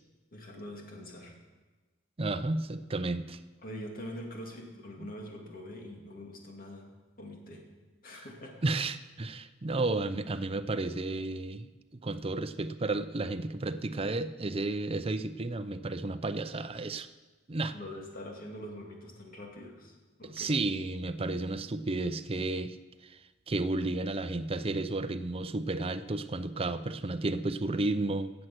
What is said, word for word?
dejarlo descansar. Ajá, exactamente. Oye, yo también el CrossFit alguna vez lo probé y no me gustó nada, vomité. No, a mí, a mí me parece, con todo respeto para la gente que practica e- ese, esa disciplina, me parece una payasada eso. Nah, Lo de estar haciendo los vómitos tan rápidos. Ok. sí, me parece una estupidez que, que obligan a la gente a hacer eso a ritmos súper altos cuando cada persona tiene pues su ritmo.